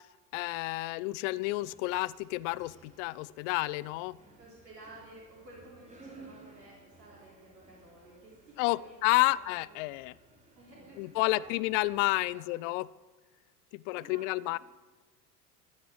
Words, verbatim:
eh, luce al neon scolastiche barra ospita- ospedale, no? L'ospedale, o quello come lo chiamano anche me, sala tecnico cannoli, che Oh, ah, sicuramente eh, eh, un po' la Criminal Minds, no? Tipo la Criminal Minds.